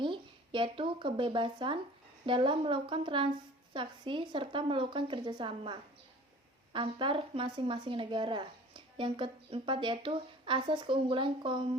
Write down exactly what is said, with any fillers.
yaitu kebebasan dalam melakukan transaksi serta melakukan kerjasama antar masing-masing negara. Yang keempat yaitu asas keunggulan kom